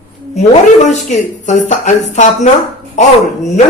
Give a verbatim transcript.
मौर्य वंश की स्थापना और